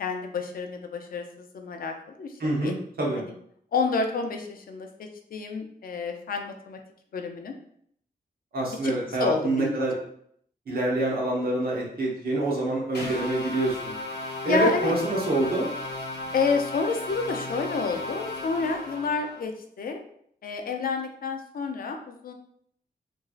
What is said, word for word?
Kendi başarım ya da başarısızlığımla alakalı bir Hı şey değil. hı. Tabii. Hani, on dört on beş yaşında seçtiğim, eee, fen matematik bölümünün bir Aslında evet, çıktısı oldu hayatının ne benim kadar için. ilerleyen alanlarına etki edeceğini o zaman öngörebiliyorsun. Ya, Eee, evet. sonrası nasıl oldu? Eee, sonrasında da şöyle oldu. Sonra yıllar geçti. Eee, evlendikten sonra uzun